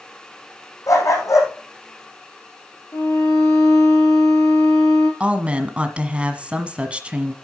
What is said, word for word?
All men ought to have some such training.